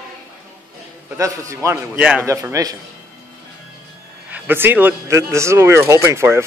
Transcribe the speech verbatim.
But that's what you wanted with yeah. the deformation. But see, look, th this is what we were hoping for. If